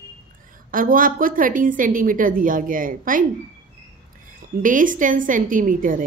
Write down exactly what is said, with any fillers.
और वो आपको थर्टीन सेंटीमीटर दिया गया है। फाइन, बेस टेन सेंटीमीटर है।